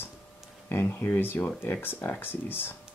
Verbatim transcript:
and here is your x-axis.